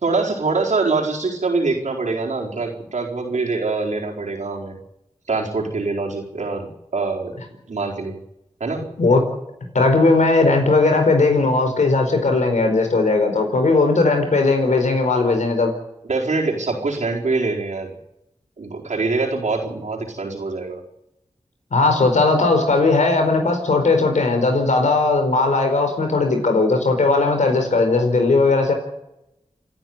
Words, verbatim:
थोड़ा सा थोड़ा सा लॉजिस्टिक्स का भी देखना पड़ेगा ना, ट्रक ट्रक वर्क भी ले, अ, लेना पड़ेगा हमें, ट्रांसपोर्ट के लिए, लॉजिस्ट माल के लिए, है ना। वो ट्रक भी मैं रेंट वगैरह पे देख लूंगा, उसके हिसाब से कर लेंगे, एडजस्ट हो जाएगा तो, क्योंकि वो भी तो रेंट पे देंगे, भेजेंगे माल भेजेंगे तब। डेफिनेटली सब कुछ रेंट पे ही ले लेंगे यार, खरीदेगा तो बहुत बहुत एक्सपेंसिव हो जाएगा। हाँ सोचा तो था, उसका भी है अपने पास, छोटे छोटे हैं, ज्यादा ज्यादा माल आएगा उसमें थोड़ी दिक्कत होगी, तो छोटे वाले में तो एडजस्ट करें, जैसे दिल्ली वगैरह से